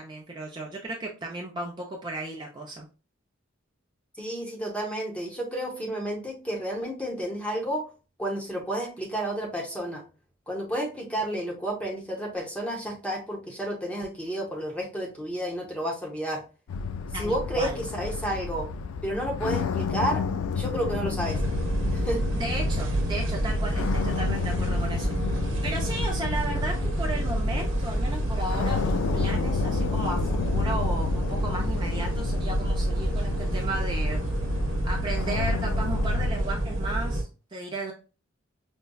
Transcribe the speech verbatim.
también, creo yo. Yo creo que también va un poco por ahí la cosa. Sí, sí, totalmente. Y yo creo firmemente que realmente entendés algo cuando se lo puedes explicar a otra persona. Cuando puedes explicarle lo que vos aprendiste a otra persona, ya está, es porque ya lo tenés adquirido por el resto de tu vida y no te lo vas a olvidar. Si Tal vos crees que cual. sabés algo, pero no lo puedes explicar, yo creo que no lo sabes. De hecho, de hecho, tal cual, estoy totalmente de acuerdo con eso. Pero sí, o sea, la verdad que por el momento, al menos por ahora, mis planes así como a futuro o un poco más inmediato sería como seguir con este tema de aprender capaz un par de lenguajes más, te diré